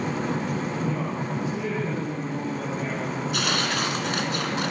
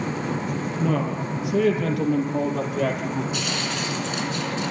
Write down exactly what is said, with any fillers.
Ah, so you're a gentleman called up Jack.